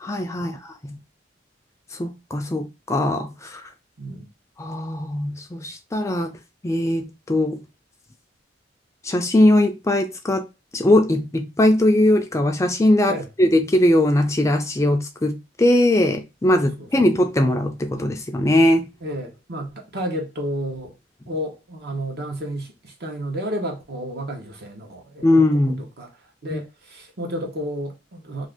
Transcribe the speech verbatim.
はいはいはい。そっかそっか。ああ、そしたら、えーっと、写真をいっぱい使っ、をい、いっぱいというよりかは写真でアップできるようなチラシを作って、まず手に取ってもらうってことですよね。ええ、まあ、タ、ターゲットをあの男性にし、したいのであればこう若い女性のうえ男ん。とかでもうちょっとこうそ